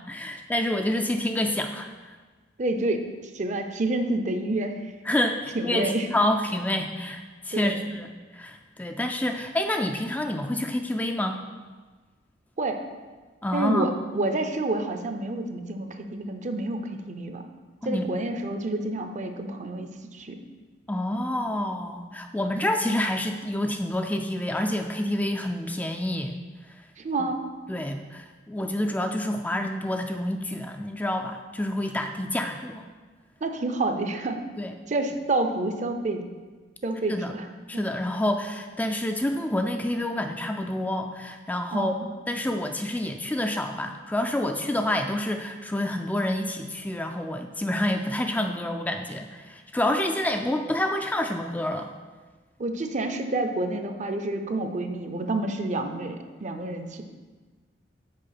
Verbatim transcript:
但是我就是去听个响。对对，什么提升自己的音乐品音乐情味？操品味，确对，实，对。但是，哎，那你平常你们会去 K T V 吗？会。但是啊，我我在周围好像没有怎么进过 K T V，可能就没有 K T V 吧。在国你内的时候，就是经常会跟朋友一起去。哦，我们这儿其实还是有挺多 K T V，而且 K T V 很便宜。是吗？对，我觉得主要就是华人多，他就容易卷，你知道吧？就是会打低价格。那挺好的呀，对，这是造福消费消费者。是的，是的。然后，但是其实跟国内 K T V 我感觉差不多。然后，但是我其实也去的少吧，主要是我去的话也都是说很多人一起去，然后我基本上也不太唱歌，我感觉，主要是现在也不不太会唱什么歌了。我之前是在国内的话，就是跟我闺蜜，我们当时是两个人两个人去，